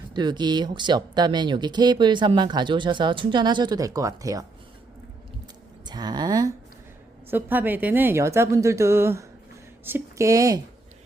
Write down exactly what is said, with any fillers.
또 여기 혹시 없다면 여기 케이블 선만 가져오셔서 충전하셔도 될 것 같아요. 자, 소파 베드는 여자분들도 쉽게